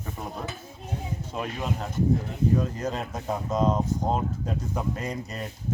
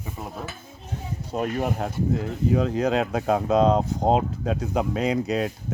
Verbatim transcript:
people. So you are happy, you are here at the Kangra fort. That is the main gate.